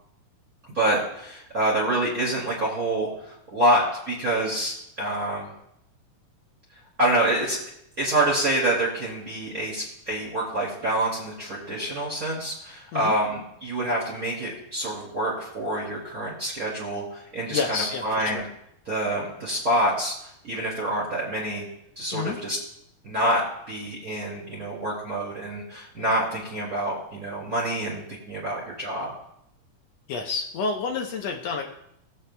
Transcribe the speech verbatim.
but uh, there really isn't like a whole lot because um, I don't know. It's it's hard to say that there can be a s- a work life balance in the traditional sense. Hmm. Um, you would have to make it sort of work for your current schedule and just kind of Yes, yeah, for find sure. the the spots, even if there aren't that many, to sort of Hmm. just not be in you know work mode and not thinking about you know money and thinking about your job. Yes. Well, one of the things I've done